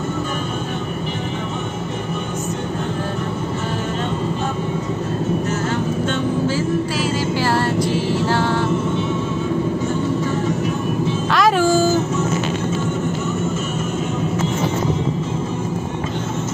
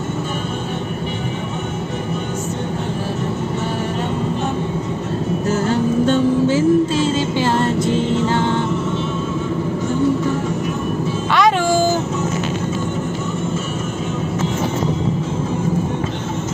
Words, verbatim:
दम दम बिन तेरे प्यार जीना। आरू